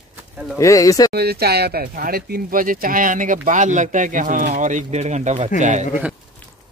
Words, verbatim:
ये इसे बजे चाय आता है, साढ़े तीन बजे चाय आने के बाद लगता है कि हाँ और एक डेढ़ घंटा बच्चा है।